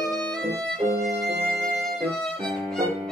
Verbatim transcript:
(no speech)